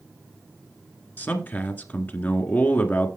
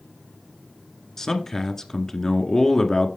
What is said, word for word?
Some cats come to know all about